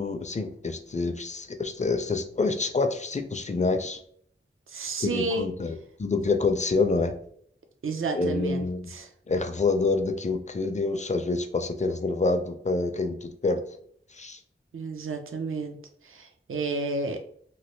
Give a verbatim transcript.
sim, este, este, estes, estes quatro versículos finais, tendo em Sim, conta tudo o que lhe aconteceu, não é? exatamente. É revelador daquilo que Deus às vezes possa ter reservado para quem tudo perde. Exatamente. É,